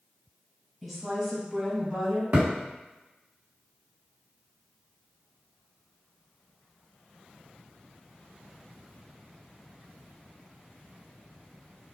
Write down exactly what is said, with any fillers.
a slice of bread and butter,